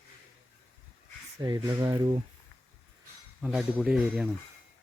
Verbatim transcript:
സൈഡിലൊക്കെ ഒരു നല്ല അടിപൊളി ഏരിയ ആണ്.